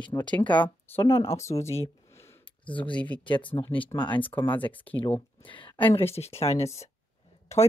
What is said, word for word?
Nicht nur Tinker, sondern auch Susi. Susi wiegt jetzt noch nicht mal eins Komma sechs Kilo. Ein richtig kleines